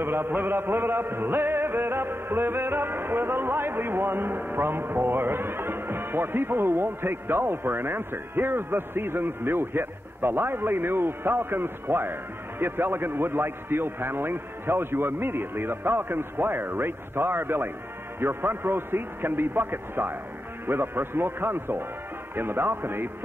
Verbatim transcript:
Live it up, live it up, live it up, live it up, live it up with a lively one from Ford. For people who won't take dull for an answer, here's the season's new hit, the lively new Falcon Squire. Its elegant wood-like steel paneling tells you immediately the Falcon Squire rates star billing. Your front row seat can be bucket style with a personal console. In the balcony,